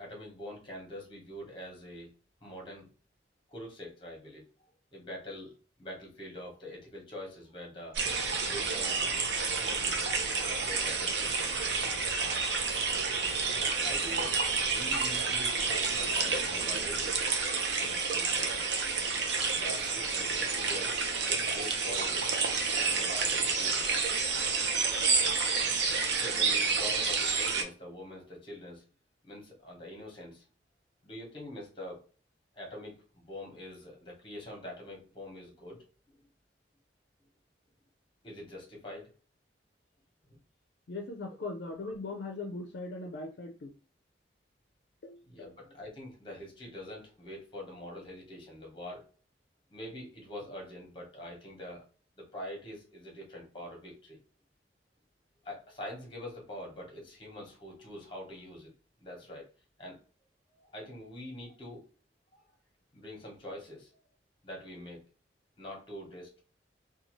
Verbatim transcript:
Atomic bomb can thus be viewed as a modern Kurukshetra, I believe, a battle battlefield of the ethical choices where the greater energy must be sacrificed for the greater good. I think we need to understand why this is happening in the last fifty, sixty years. This whole world in the last fifty years, certainly lots of the victims, the women, the children, means uh, the innocents. Do you think, means the atomic bomb is the creation of the atomic bomb is good? Is it justified? Yes, yes, of course. The atomic bomb has a good side and a bad side too. Yeah, but I think the history doesn't wait for the moral hesitation. The war, maybe it was urgent, but I think the the priorities is a different power victory. I, science gave us the power, but it's humans who choose how to use it. That's right. And I think we need to bring some choices that we make, not to just